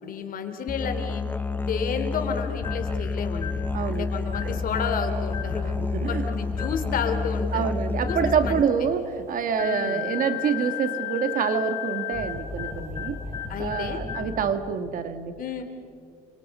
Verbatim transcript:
ఇప్పుడు ఈ మంచినీళ్ళని దేంతో మనం రీప్లేస్ చేయలేమండి. అంటే కొంతమంది సోడా తాగుతూ ఉంటారు, కొంతమంది జ్యూస్ తాగుతూ ఉంటారు. అవునండి. అప్పటికప్పుడు ఎనర్జీ జ్యూసెస్ కూడా చాలా వరకు ఉంటాయండి కొన్ని కొన్ని. అయితే అవి తాగుతూ ఉంటారండి.